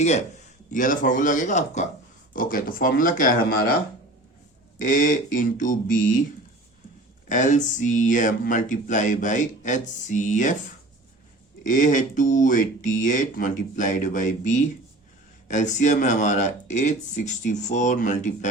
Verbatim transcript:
ठीक है, ये वाला फॉर्मूला लगेगा आपका। ओके, तो फॉर्मूला क्या है हमारा, ए into B L C M multiply by H C F. ए है to eighty eight multiplied by B, LCM है हमारा एट सिक्सटी फोर मल्टीप्लाई